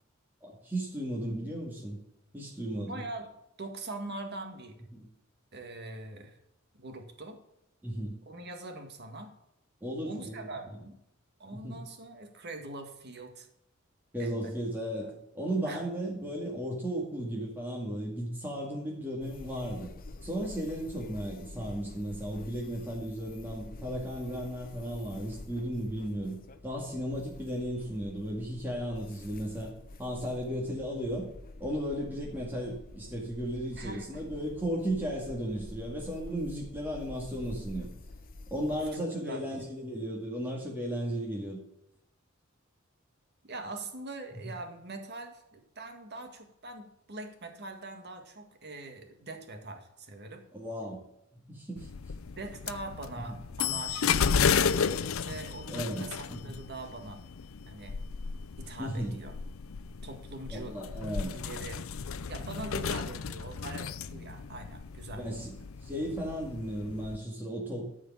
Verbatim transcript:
Hiç duymadım biliyor musun? Hiç duymadım. Bayağı doksanlardan bir e, gruptu. Onu yazarım sana. Olur Onu tabii. sever. Ondan sonra e, Cradle of Field. Battlefield evet. Onu ben de böyle ortaokul gibi falan böyle bir sardım bir dönemim vardı. Sonra şeyleri çok merak sarmıştım mesela o black metal üzerinden Karakan falan vardı. Hiç duydun mu bilmiyorum. Daha sinematik bir deneyim sunuyordu. Böyle bir hikaye anlatıcıydı. Mesela Hansel ve Gretel'i alıyor. Onu böyle black metal işte figürleri içerisinde böyle korku hikayesine dönüştürüyor. Ve sana bunun müzikleri animasyonla sunuyor. Onlar mesela çok Süper. eğlenceli geliyordu. Onlar çok eğlenceli geliyordu. Ya aslında ya metalden daha çok ben black metalden daha çok e, death metal severim. Wow. Death daha bana anarşik ve o tür Evet. mesajları daha bana hani hitap ediyor. Toplumcu Onlar, evet. ileri. Ya bana da hitap ediyor. Onlar bu yani aynen güzel. Ben ş- şeyi falan dinliyorum ben şu sıra o top.